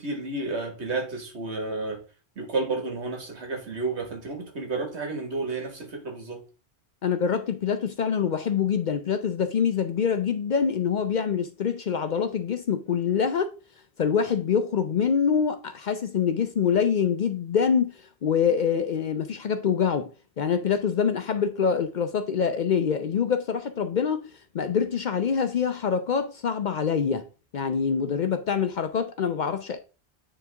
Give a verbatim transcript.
كتير ليه آه، بيلاتس، ويقال برضو ان هو نفس الحاجه في اليوجا، فانت ممكن تكوني جربتي حاجه من دول هي نفس الفكره بالظبط. انا جربت البيلاتوس فعلا وبحبه جدا. البيلاتوس ده فيه ميزه كبيره جدا ان هو بيعمل استرتش لعضلات الجسم كلها، فالواحد بيخرج منه حاسس ان جسمه لين جدا ومفيش حاجه بتوجعه. يعني البيلاتوس ده من احب الكلا- الكلاسات الى ليا. اليوجا بصراحه ربنا ما قدرتش عليها، فيها حركات صعبه عليا، يعني المدربه بتعمل حركات انا ما بعرفش